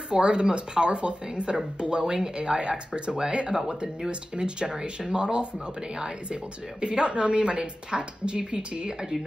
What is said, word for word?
four of the most powerful things that are blowing A I experts away about what the newest image generation model from OpenAI is able to do. If you don't know me, my name's Cat G P T. I do